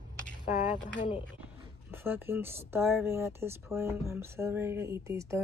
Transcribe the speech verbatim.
five hundred. I'm fucking starving at this point. I'm so ready to eat these donuts.